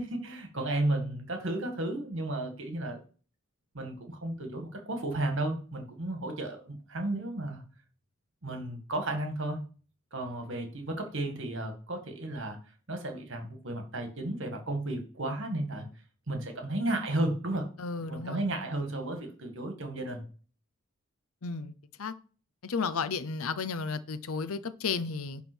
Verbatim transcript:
Còn em mình các thứ, các thứ, nhưng mà, kiểu như là, mình cũng không từ chối một cách quá phũ phàng đâu, mình cũng hỗ trợ, ừm, hắn nếu mà mình có khả năng thôi. Còn về chi với cấp trên thì, ờ, có thể là nó sẽ bị ràng buộc về mặt tài chính, về mặt công việc quá nên là mình sẽ cảm thấy ngại hơn đúng rồi, Ừ, mình đúng cảm rồi. thấy ngại hơn so với việc từ chối trong gia đình. Ừm, chính xác. Nói chung là gọi điện à, quên nhầm, là từ chối với cấp trên thì